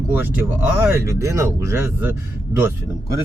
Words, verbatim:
коштів, а людина вже з досвідом.